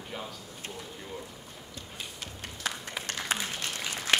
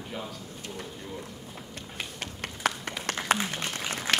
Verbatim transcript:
Johnson, the floor is yours.